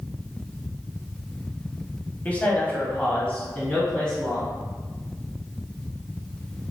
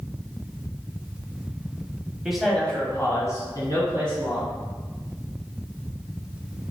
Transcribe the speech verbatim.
He said after a pause, "In no place long."